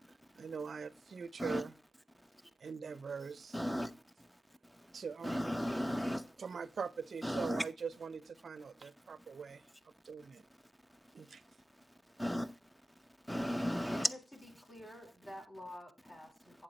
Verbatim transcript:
I know I have future endeavors to um for my property, so I just wanted to find out the proper way of doing it. Just to be clear, that law passed in